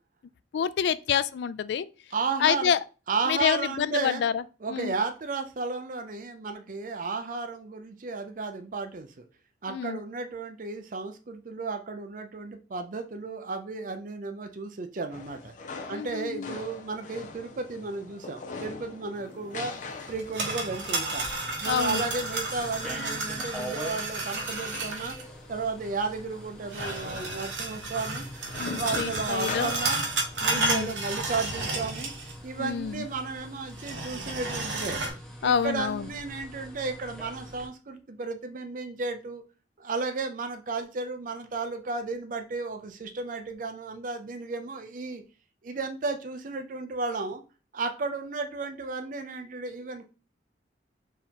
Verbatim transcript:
పూర్తి వ్యత్యాసం ఉంటది. అయితే ఆహారం, మీరేమైనా ఆహారం ఇబ్బంది అంటే పడ్డారా? ఒక హ్మ్. యాత్రా స్థలంలోని మనకి ఆహారం గురించి అది కాదు ఇంపార్టెన్స్. అక్కడ హ్మ్. ఉన్నటువంటి సంస్కృతులు, అక్కడ ఉన్నటువంటి పద్ధతులు అవి అన్నీనేమో చూసొచ్చాననమాట. అంటే హుహు. ఇప్పుడు మనకి తిరుపతి మనం చూసాం. తిరుపతి మనం ఎక్కువగా ఫ్రీక్వెంట్‌గా వెళ్తూ ఉంటాం. మనం అవును. అలాగే మిగతా వాళ్ళేంటంటే విజయవాడలో కనకదుర్గమ్మ, తర్వాత యాదగిరిగుట్ట నరసింహస్వామి, శ్రీశైలం శ్రీశైలం. అప్పన్న, హ్మ్. శ్రీశైలం మల్లికార్జున స్వామి ఇవన్నీ హ్మ్. మనమేమో వచ్చి చూసినటువంటివే. ఇక్కడ అవునవును. అన్నీనేంటంటే ఇక్కడ మన సంస్కృతి ప్రతిబింబించేట్టు, అలాగే మన కల్చరు, మన తాలూకా దీన్ని బట్టి ఒక సిస్టమాటిక్‌గాను అందా దీనికేమో ఈ ఇదంతా చూసినటువంటి వాళ్ళం. అక్కడున్నటువంటివన్నీనేంటంటే ఈవెన్